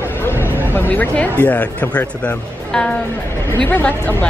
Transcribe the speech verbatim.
When we were kids? Yeah, compared to them. Um, we were left alone